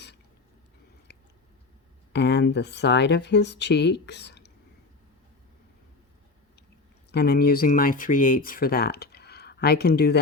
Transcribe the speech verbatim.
and the side of his cheeks. And I'm using my three eighths for that. I can do that